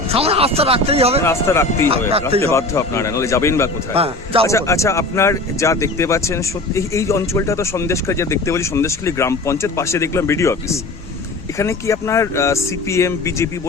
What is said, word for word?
সামনে রাস্তা রাখতেই হবে, রাস্তা রাখতেই হবে, রাখতে বাধ্য আপনারা, নাহলে যাবেন বা কোথায়? আচ্ছা আচ্ছা, আপনার যা দেখতে পাচ্ছেন সত্যি এই অঞ্চলটা তো সন্দেশখালী, যা দেখতে পাচ্ছি সন্দেশখালী গ্রাম পঞ্চায়েত, পাশে দেখলাম বিডিও অফিস, এখানে কি আপনার সিপিএম বিজেপি